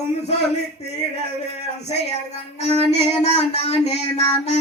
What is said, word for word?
சொல்லித்திடவே அசையர் நானே நானே நானே